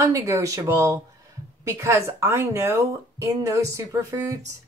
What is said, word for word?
non-negotiable, because I know in those superfoods